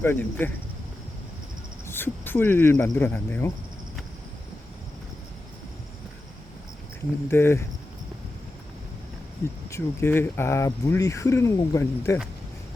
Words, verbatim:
공간인데 숲을 만들어 놨네요. 근데 이쪽에 아 물이 흐르는 공간인데